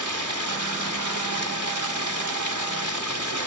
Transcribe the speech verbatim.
(no speech)